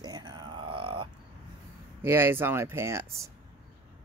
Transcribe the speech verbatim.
Yeah, he's on my pants.